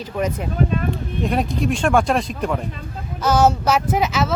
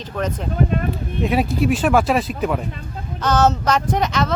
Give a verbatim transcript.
করেছে। এখানে কি কি বিষয় বাচ্চারা শিখতে পারে? বাচ্চারা